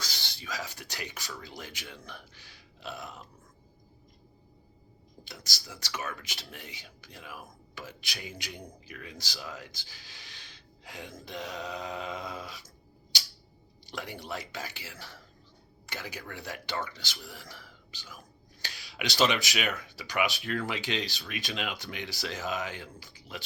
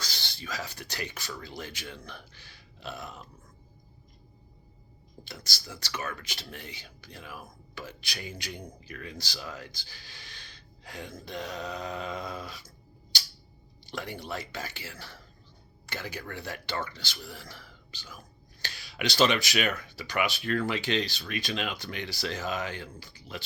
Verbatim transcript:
oaths you have to take for religion. Um, that's that's garbage to me, you know. But changing your insides and uh, letting light back in. Got to get rid of that darkness within. So I just thought I would share the prosecutor in my case reaching out to me to say hi, and let's